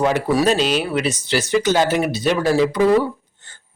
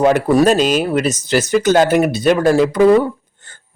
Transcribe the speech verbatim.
వాడికి ఉందని వీడి స్పెసిఫిక్ లాటరింగ్ డిజేబుల్డ్ అని ఎప్పుడు